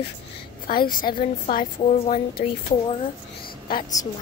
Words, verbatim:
five seven five four one three four. That's my